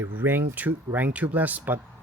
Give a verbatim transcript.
ring, tu ring tubeless, but